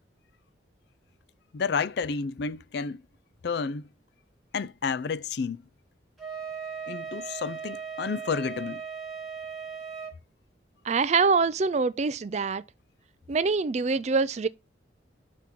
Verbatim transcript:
The right arrangement can turn an average scene into something unforgettable. I have also noticed that many individuals